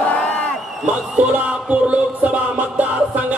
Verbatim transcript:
मग सोलापूर लोकसभा मतदारसंघ